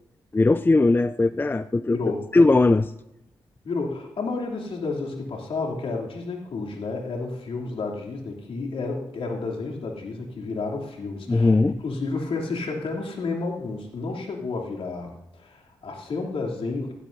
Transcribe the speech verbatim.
Virou filme, né? Foi para foi pro- pelas Virou. telonas. Virou. A maioria desses desenhos que passavam, que eram Disney Cruise, né? Eram filmes da Disney que eram, eram desenhos da Disney que viraram filmes. Uhum. Inclusive, eu fui assistir até no cinema alguns. Não chegou a virar a ser um desenho